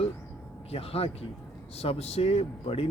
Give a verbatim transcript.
यहाँ की सबसे बड़ी